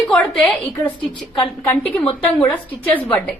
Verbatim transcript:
కొడితే ఇక్కడ స్టిచ్ కంటికి మొత్తం కూడా స్టిచెస్ పడ్డాయి.